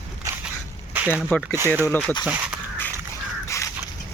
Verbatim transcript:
తేనెపట్టుకి చెరువులోకి వచ్చాం.